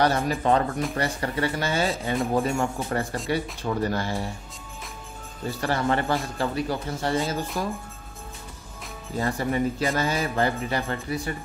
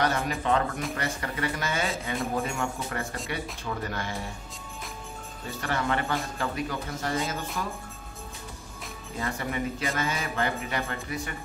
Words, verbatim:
बाद हमने power button press करके रखना है एंड वॉल्यूम आपको प्रेस करके छोड़ देना है। तो इस तरह हमारे पास रिकवरी के ऑप्शन आ जाएंगे दोस्तों। यहाँ से हमने नीचे आना है, वाइप डेटा फैक्ट्री सेट